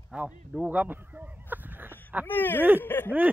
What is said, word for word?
เอาดูครับนี่นี่